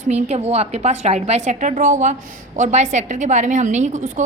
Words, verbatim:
mean कि वो आपके पास राइट बाइसेक्टर ड्रॉ हुआ और बाइसेक्टर के बारे में हमने ही उसको